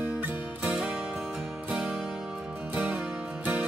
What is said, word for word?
(no speech)